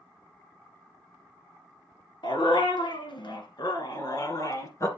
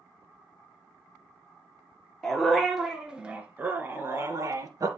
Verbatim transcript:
(no speech)